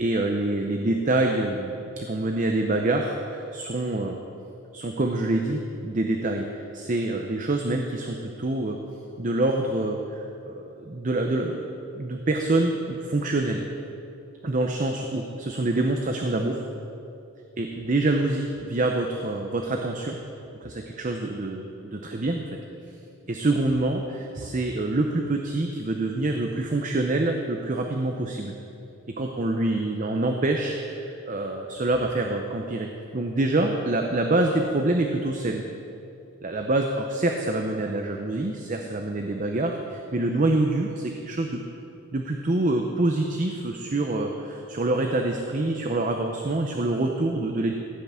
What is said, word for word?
et heu, les les détails, heu, qui vont mener à des bagarres sont, heu, sont comme je l'ai dit, des détails. C'est, heu, des choses même qui sont plutôt, heu, de l'ordre, heu de la de de personnes fonctionnelles. Dans le sens où ce sont des démonstrations d'amour et des jalousies via votre, heu, votre attention. Donc ça, c'est quelque chose de de de très bien, en fait. Et secondement, c'est, heu, le plus petit qui veut devenir le plus fonctionnel, le plus rapidement possible. Et quand on lui en empêche, heu, cela va faire, heu, qu'empirer. Donc déjà, la la base des problèmes est plutôt saine. La la base, alors certes, ça va mener à de la jalousie, certes, ça va mener à des bagarres, mais le noyau dur, c'est quelque chose de de plutôt, heu, positif sur, heu, sur leur état d'esprit, sur leur avancement et sur le retour de de l'é